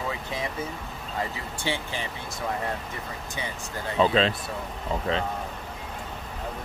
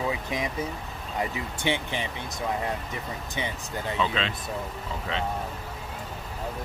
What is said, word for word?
enjoy camping. I do tent camping, so I have different tents that I okay. use. So, okay. Um,